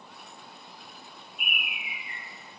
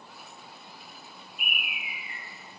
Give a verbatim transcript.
(no speech)